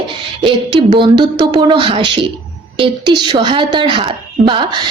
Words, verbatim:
একটি বন্ধুত্বপূর্ণ হাসি, একটি সহায়তার হাত বা